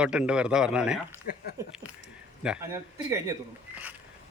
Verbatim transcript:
ണ്ട് വെറുതെ പറഞ്ഞാണേ.